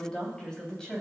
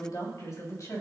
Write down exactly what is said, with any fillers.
the doctors of the church.